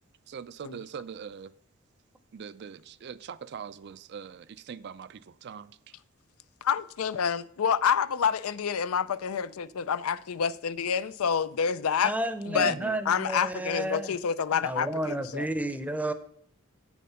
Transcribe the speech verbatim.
So the so the so the uh, the the uh, Choctaws was uh, extinct by my people. Tom. I'm good, man. Well, I have a lot of Indian in my fucking heritage because I'm actually West Indian, so there's that. Honey, But Mm-hmm. I'm African as well honey, too, so it's a lot of I African wanna shit. be your